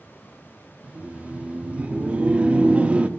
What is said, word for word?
(no speech)